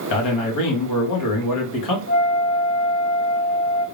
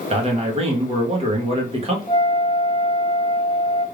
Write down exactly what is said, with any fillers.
Dot and Irene were wondering what had become.